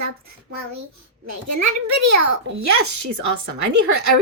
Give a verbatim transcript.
thumbs when we make another video. Yes, she's awesome. I need her every